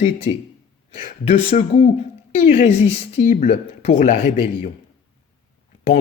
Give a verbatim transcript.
tété, de ce goût irrésistible pour la rébellion.